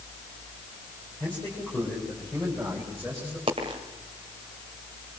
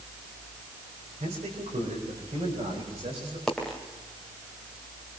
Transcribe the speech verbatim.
Hence they concluded that the human body possesses the